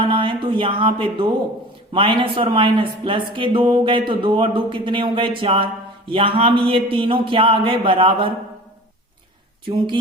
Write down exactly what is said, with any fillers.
है तो यहाँ पे दो माइनस और माइनस प्लस के दो हो गए, तो दो और दो कितने हो गए चार। यहां भी ये तीनों क्या आ गए बराबर, क्योंकि